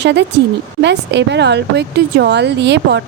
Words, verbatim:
সাথে চিনি। ব্যাস এবার অল্প একটু জল দিয়ে পট